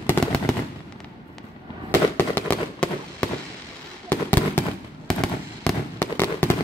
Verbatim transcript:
(no speech)